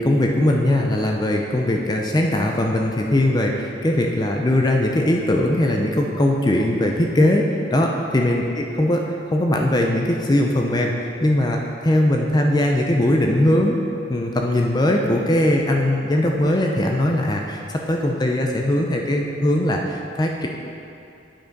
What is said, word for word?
Công việc của mình nha, là làm về công việc, à, sáng tạo và mình thì thiên về cái việc là đưa ra những cái ý tưởng hay là những câu câu chuyện về thiết kế. Đó, thì mình thì không có không có mạnh về những cái sử dụng phần mềm, nhưng mà theo mình tham gia những cái buổi định hướng, ừm, tầm nhìn mới của cái anh giám đốc mới á, thì anh nói là, à, sắp tới công ty á sẽ hướng theo cái hướng là phát triển